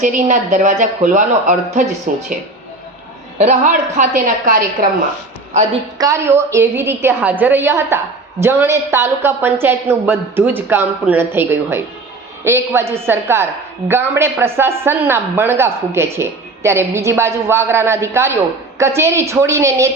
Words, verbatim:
કચેરીના દરવાજા ખોલવાનો અર્થ જ શું છે? રહાડ ખાતેના કાર્યક્રમમાં અધિકારીઓ એવી રીતે હાજર રહ્યા હતા જાણે તાલુકા પંચાયતનું બધું જ કામ પૂર્ણ થઈ ગયું હોય. એક બાજુ સરકાર ગામડે પ્રશાસનના બણગા ફૂંકે છે, ત્યારે બીજી બાજુ વાગરાના અધિકારીઓ કચેરી છોડીને